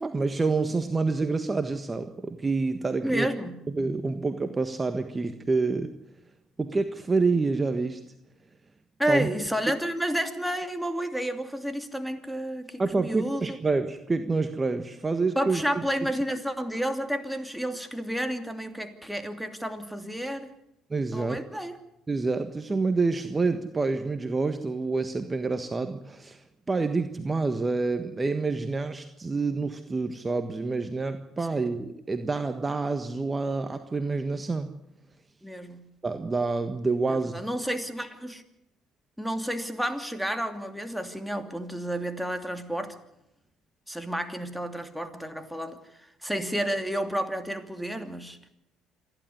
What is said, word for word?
Ah, mas são, são cenários engraçados, já sabe? Aqui, estar aqui Mesmo? a- um pouco a passar naquilo que. O que é que faria, já viste? Pá, É isso, olha, tu- mas deste-me aí uma boa ideia. Vou fazer isso também que, aqui ah, com os pá, porquê que não miúdos. escreves? Porquê que não escreves? Faz isso Para que eu. puxar pela imaginação deles, até podemos eles escreverem também o que é que, é- o que é que gostavam de fazer. É uma boa Exato, ideia. exato. Isso é uma ideia excelente, pá, os meus gostam, é sempre engraçado. Pá, eu digo-te mais, é, é imaginar-te no futuro, sabes? Imaginar, pá, Sim, é, é dar, dar aso à, à tua imaginação. mesmo. Dá, dá, deu É aso. verdade. Não sei se vamos, não sei se vamos chegar alguma vez assim ao ponto de haver teletransporte. Essas máquinas de teletransporte, agora falando, sem ser eu própria a ter o poder, mas.